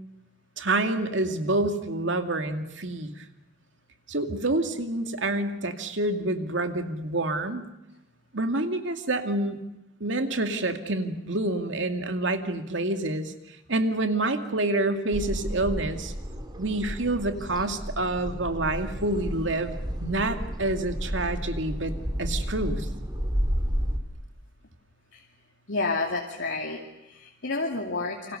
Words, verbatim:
Time is both lover and thief. So those scenes aren't textured with rugged warmth, reminding us that m- mentorship can bloom in unlikely places. And when Mike later faces illness, we feel the cost of a life fully lived, not as a tragedy, but as truth. Yeah, that's right. You know, the war